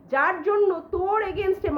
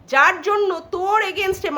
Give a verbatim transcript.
যার জন্য তোর এগেনস্টে